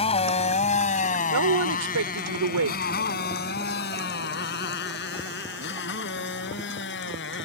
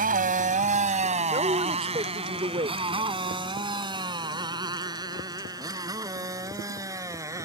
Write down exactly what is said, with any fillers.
No one expected you to win.